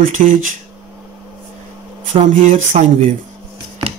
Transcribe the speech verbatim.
voltage from here sine wave.